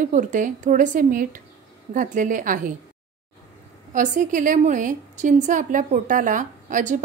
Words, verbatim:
पुरते थोडेसे मीठ घातलेले आहे। असे केल्यामुळे चिंच आपल्या पोटाला अजिबात